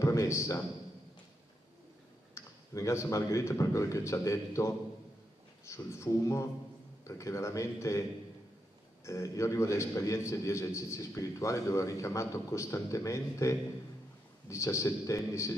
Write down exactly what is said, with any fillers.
Premessa. Ringrazio Margherita per quello che ci ha detto sul fumo, perché veramente eh, io arrivo da esperienze di esercizi spirituali dove ho ricamato costantemente diciassettenni,